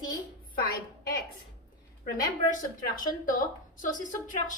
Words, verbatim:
si five x. Remember, subtraction to. So, si subtraction